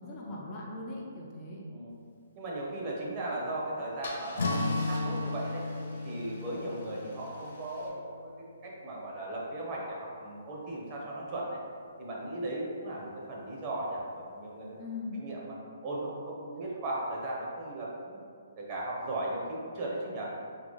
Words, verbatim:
rất là hoảng loạn luôn ấy, kiểu thế. Ừm, nhưng mà nhiều khi là chính ra là do cái thời gian mà cắt tốt như vậy đấy, thì với nhiều người thì họ không có cái cách mà, gọi là, lập kế hoạch để học, ừm, ôn thi làm sao cho nó chuẩn ấy, thì bạn nghĩ đấy cũng là một cái phần lý do nhỉ? Còn nhiều người Ừm. kinh nghiệm mà, ôn không không biết khoa học thời gian có khi là cũng kể cả học giỏi nhiều khi cũng trượt đấy chứ nhỉ?